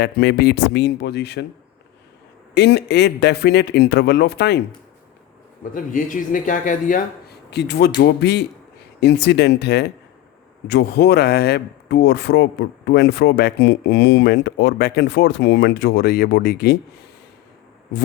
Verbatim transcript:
that may be its mean position in a definite interval of time. मतलब ये चीज़ ने क्या कह दिया कि वो जो भी इंसिडेंट है जो हो रहा है टू और fro to and fro back movement और बैक एंड फोर्थ मूवमेंट जो हो रही है बॉडी की,